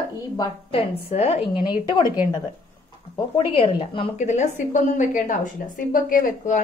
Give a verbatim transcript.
ഈ ബട്ടൺസ് ഇങ്ങനെ ഇട്ട് കൊടുക്കേണ്ടത്. അപ്പോൾ പൊടി കയറില്ല. നമുക്കിതിൽ സിബൊന്നും വെക്കേണ്ട ആവശ്യമില്ല. സിബൊക്കെ വെക്കുക